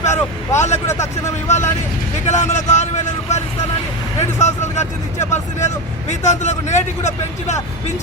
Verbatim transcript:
వాళ్ళకు కూడా తక్షణం ఇవ్వాలని, వికలాంగులకు ఆరు వేల రూపాయలు ఇస్తానని రెండు సంవత్సరాలు ఖర్చు ఇచ్చే పరిస్థితి లేదు. వితంతులకు నేటి కూడా పెంచిన